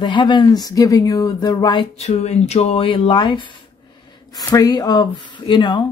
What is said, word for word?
the heavens giving you the right to enjoy life free of, you know,